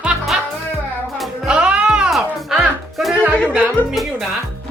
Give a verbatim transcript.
ไม่แหววค่ะเอออ่ะก็น่ารักอยู่นะมันมิ้งอยู่นะ